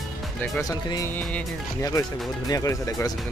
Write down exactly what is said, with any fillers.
ডেক'ৰেশ্যনখিনি ধুনীয়া কৰিছে, বহুত ধুনীয়া কৰিছে ডেক'ৰেশ্যনখিনি।